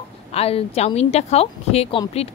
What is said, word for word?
আর চাউমিনটা খাও, খেয়ে কমপ্লিট